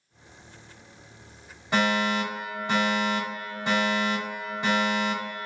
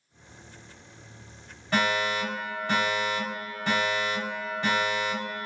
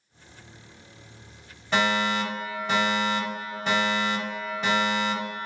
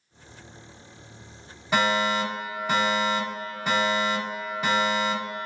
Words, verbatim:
(no speech)